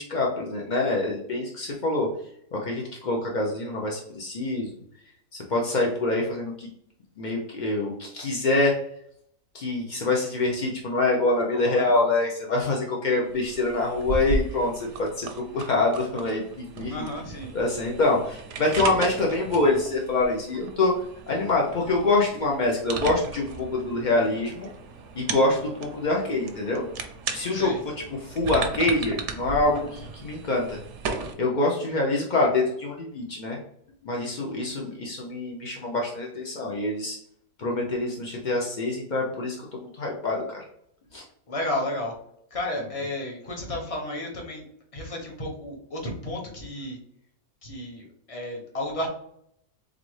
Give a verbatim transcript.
Ficar, por exemplo, né, é bem isso que você falou. Eu acredito que colocar gasolina não vai ser preciso. Você pode sair por aí fazendo o que, meio que, eh, o que quiser, que, que você vai se divertir, tipo, não é igual na vida real, né? Que você vai fazer qualquer besteira na rua e pronto, você pode ser procurado aí, e, uhum, sim. Assim. Então, vai ter uma mescla bem boa, eles falaram isso. E eu tô animado, porque eu gosto de uma mescla, eu gosto de um pouco do realismo e gosto do pouco do arcade, entendeu? Se o jogo for tipo full arcade, não é algo que, que me encanta. Eu gosto de realismo, claro, dentro de um limite, né? Mas isso, isso, isso me, me chama bastante atenção. E eles prometeram isso no G T A seis, então é por isso que eu tô muito hypado, cara. Legal, legal. Cara, é, quando você tava falando aí, eu também refleti um pouco outro ponto que, que é algo do